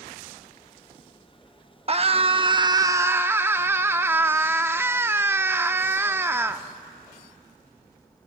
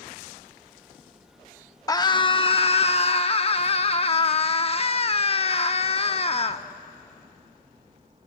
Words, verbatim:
(no speech)